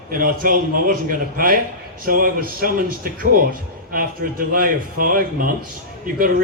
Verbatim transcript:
And I told them I wasn't going to pay it, so I was summoned to court after a delay of five months. You've got to